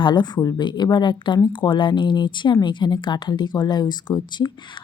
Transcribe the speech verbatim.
ভালো ফুলবে। এবার একটা আমি কলা নিয়ে নিয়েছি, আমি এখানে কাঁঠালি কলা ইউজ করছি।